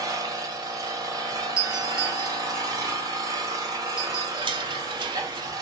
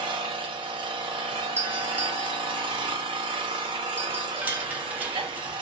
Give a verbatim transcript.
(no speech)